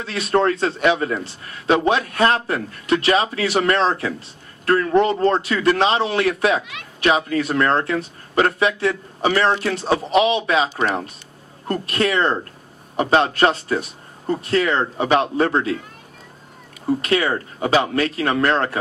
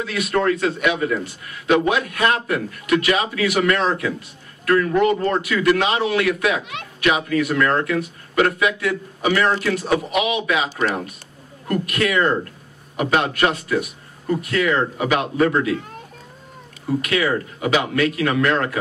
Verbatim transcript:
these stories as evidence that what happened to Japanese Americans during World War Two did not only affect Japanese Americans, but affected Americans of all backgrounds who cared about justice, who cared about liberty, who cared about making America